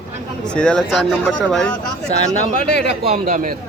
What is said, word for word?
সিরিয়ালের চার নম্বরটা ভাই, চার নম্বরটা এটা কম দামের,